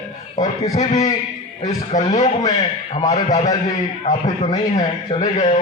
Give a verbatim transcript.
और किसी भी इस कलयुग में हमारे दादाजी आप ही तो नहीं हैं, चले गए।